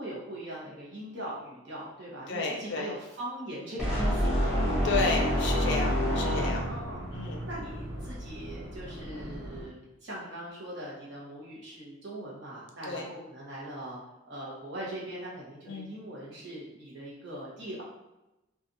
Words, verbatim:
会有不一样的一个音调、语调，对吧？你自对对。己还有方言这个因素。对，是这样是这样。哦，嗯。那你自己就是像你刚刚说的，你的母语是中文嘛，那以对。后可能来了，呃，国外这边，那肯定就是嗯。英文是你的一个第二